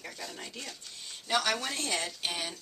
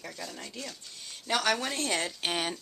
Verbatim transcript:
I got an idea. Now I went ahead and